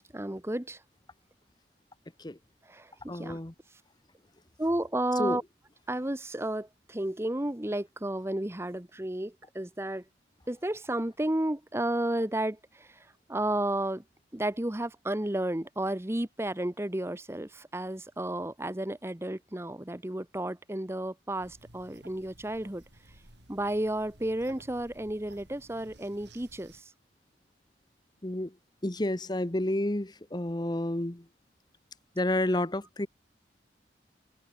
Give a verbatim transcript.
I'm good. Okay. Yeah. Uh, So, uh, so what I was uh, thinking, like uh, when we had a break, is that is there something uh, that uh, that you have unlearned or reparented yourself as uh, as an adult now that you were taught in the past or in your childhood by your parents or any relatives or any teachers? mm, yes, I believe um, there are a lot of things